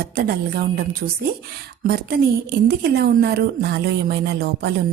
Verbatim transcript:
భర్త డల్గా ఉండడం చూసి భర్తని ఎందుకు ఇలా ఉన్నారు, నాలో ఏమైనా లోపాలు